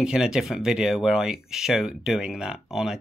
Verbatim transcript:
In a different video where I show doing that on a